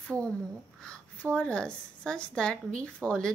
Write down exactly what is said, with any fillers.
FOMO for us such that we fall in